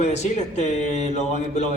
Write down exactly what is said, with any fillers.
Decir, este, lo, lo